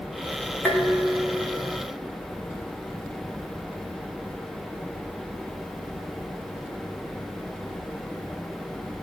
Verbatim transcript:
(no speech)